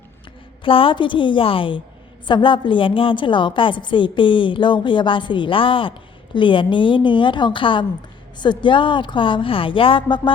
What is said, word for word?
พระพิธีใหญ่สำหรับเหรียญงานฉลองแปดสิบสี่ปีโรงพยาบาลศิริราชเหรียญนี้เนื้อทองคำสุดยอดความหายากมากๆ